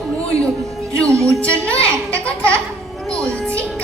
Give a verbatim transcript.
রুমুর জন্য একটা কথা বলছি।